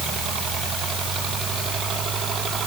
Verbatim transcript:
(no speech)